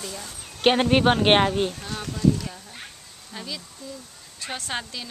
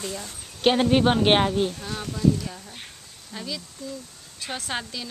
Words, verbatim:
केंद्र भी बन गया अभी। हाँ बन गया है अभी छः सात दिन